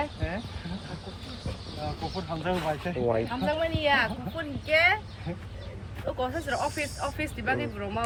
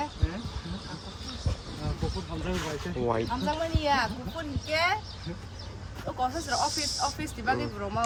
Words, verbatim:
구분 함장 바이트. 함장만이야. 구분 있게. 또 거기서 오피스 오피스 디바니 브로마.